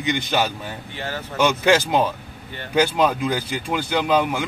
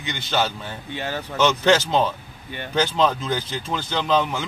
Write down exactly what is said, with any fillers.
Get a shot, man. Yeah, that's what. Oh, PetSmart. Yeah. PetSmart do that shit. Twenty-seven dollars a month.